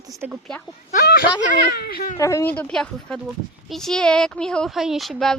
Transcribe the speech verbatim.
z tego piachu. Prawie mi, prawie mi do piachu wpadło. Widzicie, jak Michał fajnie się bawi.